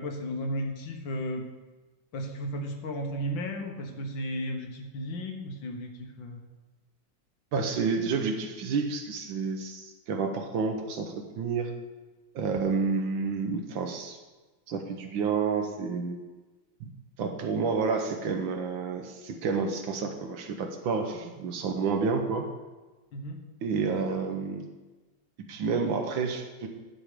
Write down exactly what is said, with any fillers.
Ouais, c'est dans un objectif, heu, parce qu'il faut faire du sport entre guillemets ou parce que c'est objectif physique ou c'est objectif, heu? Bah, c'est déjà objectif physique, parce que c'est c'est quand même important pour s'entretenir. Hem, enfin, ç ça fait du bien, c'est enfin, pour moi, voilà, c'est quand même, heu, c'est quand même indispensable, quoi. Moi, je fais pas de sport, je me sens moins bien, quoi. Mmh mh. Et hem et puis même, bon, après, je peux